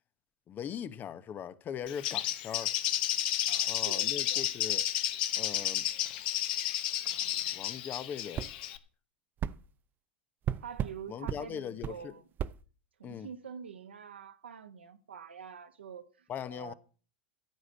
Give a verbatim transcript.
文艺片儿是吧？特别是港片儿，哦，那就是呃，王家卫的，他比如王家卫他拍的的有是，有《重庆嗯，森林》啊，《花样年华》呀，就花样年华，呃